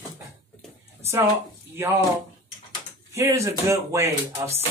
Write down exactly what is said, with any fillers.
So, y'all, here's a good way of